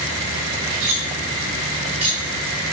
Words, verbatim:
(no speech)